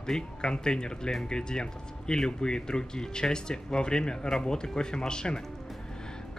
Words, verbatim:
контейнер для ингредиентов и любые другие части во время работы кофемашины.